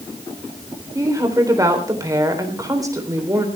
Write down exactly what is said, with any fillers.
He hovered about the pair and constantly warned